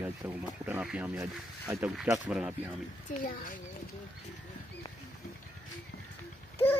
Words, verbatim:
आज तक मैं कुटना पिया में आज आज तक चक भरना पिया में